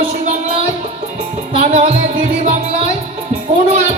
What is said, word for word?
বাংলায় তা নাহলে ডিডি বাংলায় কোনো